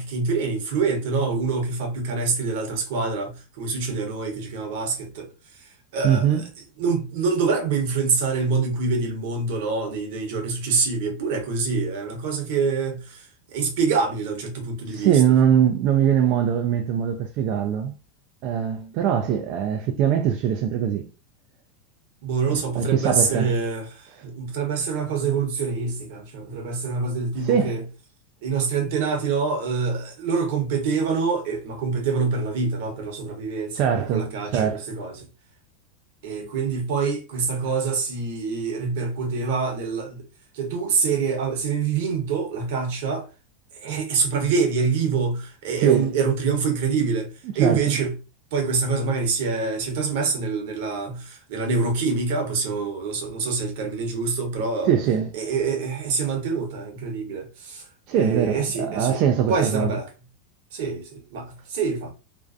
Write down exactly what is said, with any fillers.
che in teoria è influente, no? Uno che fa più canestri dell'altra squadra, come succede a noi che giochiamo a basket, Mhm. eh, non, non dovrebbe influenzare il modo in cui vedi il mondo, no? Nei, nei giorni successivi, eppure è così, è una cosa che è inspiegabile da un certo punto di Sì, vista. non, non mi viene in modo, in mente un modo per spiegarlo. Eh, però sì, eh, effettivamente succede sempre così. Boh, non lo so, Chissà, potrebbe chissà perché. essere, potrebbe essere una cosa evoluzionistica, cioè potrebbe essere una cosa del tipo Sì, che i nostri antenati, no, eh, loro competevano, e- ma competevano per la vita, no, per la sopravvivenza, come con la certo, caccia e certo. queste cose. E quindi poi questa cosa si ripercuoteva nel... Cioè tu se, se avevi vinto la caccia e, e sopravvivevi, eri vivo, e- era un, Sì, era un trionfo incredibile. E certo. invece poi questa cosa magari si è, si è trasmessa nel- nella, nella neurochimica, possiamo, non so, non so se è il termine giusto, però Sì, sì, e, e- e si è mantenuta, è incredibile. sì, è E, e vero, sì, eh ha sì. senso Può questa essere una cosa. bella... Sì, sì, ma sì, fa.